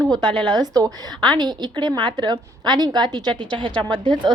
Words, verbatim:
होत आलेला असतो आणि इकडे मात्र अनिका तिच्या तिच्या ह्याच्यामध्येच